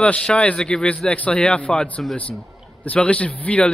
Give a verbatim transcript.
Das war scheiße gewesen, extra herfahren zu müssen. Das war richtig widerlich.